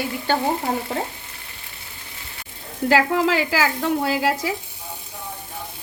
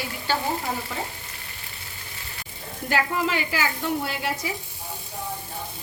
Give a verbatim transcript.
এই দিকটা হোক ভালো করে। দেখো আমার এটা একদম হয়ে গেছে,